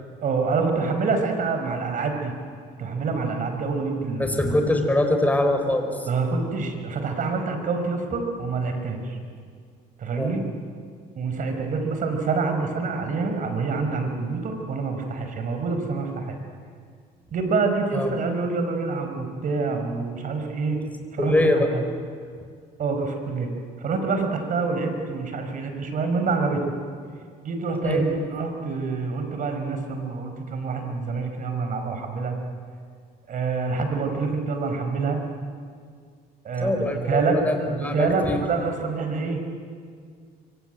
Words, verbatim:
اه انا كنت محملها ساعتها مع الالعاب دي، كنت محملها مع الالعاب دي اول ما جبت بس ال- ما كنتش جربت تلعبها خالص. ما كنتش فتحتها عملت اكونت يا اسطى وما لعبتهاش، انت فاهمني؟ ومن ساعتها جت مثلا سنه عدى سنه عليها وهي عندي على الكمبيوتر وانا ما بفتحهاش، هي موجوده بس انا ما بفتحهاش. جيت بقى لقيت يا اسطى اه العيال يقولوا يلا نلعب وبتاع ومش عارف ايه، فرحت كلية بقى. فتحتها. اه كان في الكليه، فرحت بقى فتحتها ولعبت ومش عارف ايه، لعبت شويه المهم عجبتني. جيت رحت مم. قايل رحت قلت بقى للناس، يلا قلت كام واحد من زمايلي كده يلا نلعبها وحملها. أه لحد ما قلت لك انت يلا نحملها. أه اه وبعد اديتها كده لك بدأنا نلعبها اديتها لك كتير. بدأنا اصلا ان احنا ايه،